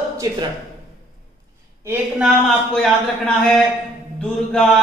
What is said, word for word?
चित्रण। एक नाम आपको याद रखना है, दुर्गा